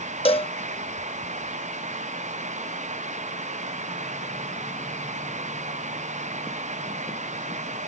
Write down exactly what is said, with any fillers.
(no speech)